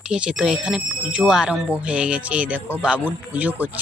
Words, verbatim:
ঠিক আছে, তো এখানে পুজো আরম্ভ হয়ে গেছে। এই দেখো বাবুল পুজো করছে।